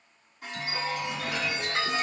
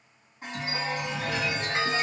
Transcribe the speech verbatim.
(no speech)